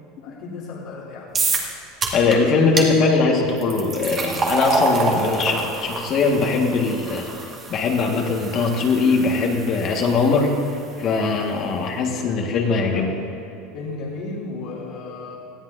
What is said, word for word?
اكيد لسه بتعرض يعني. انا الفيلم ده فعلا عايز ادخله. انا اصلا شخصيا بحب ال... بحب عامه طه دسوقي، بحب عصام عمر، فحاسس ان الفيلم هيعجبني. فيلم جميل و